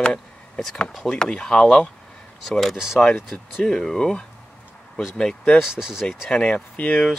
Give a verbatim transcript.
it. It's completely hollow. So what I decided to do was make this. This is a ten amp fuse.